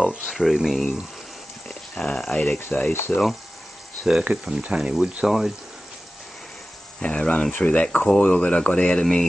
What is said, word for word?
through me uh, eight X A cell circuit from Tony Woodside, uh, running through that coil that I got out of me